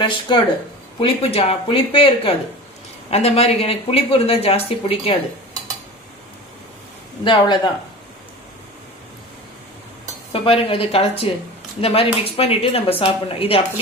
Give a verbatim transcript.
Fresh curd, புளிப்பு ஜா புளிப்பே இருக்காது. அந்த மாதிரி எனக்கு புளிப்பு இருந்தால் ஜாஸ்தி பிடிக்காது. இந்த அவ்வளோதான். இப்போ பாருங்கள், இது கரைச்சி இந்த மாதிரி மிக்ஸ் பண்ணிவிட்டு நம்ம சாப்பிடணும். இது அப்படி